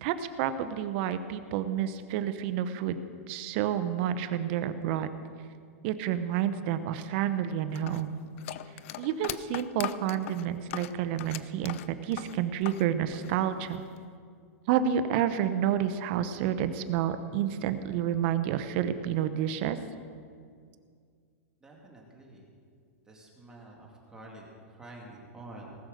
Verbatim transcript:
That's probably why people miss Filipino food so much when they're abroad. It reminds them of family and home. Even simple condiments like calamansi and patis can trigger nostalgia. Have you ever noticed how certain smell instantly remind you of Filipino dishes? Definitely. The smell of garlic frying in oil